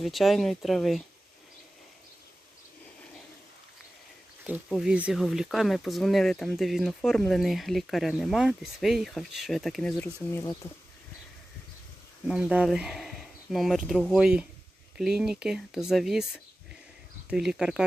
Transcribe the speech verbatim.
звичайної трави. То повіз його в лікарню, ми подзвонили там, де він оформлений, лікаря нема, десь виїхав, чи що, я так і не зрозуміла. То нам дали номер другої клініки, то завіз, той лікар каже,